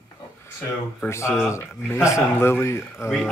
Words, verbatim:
So versus uh, Mason Lily. Uh,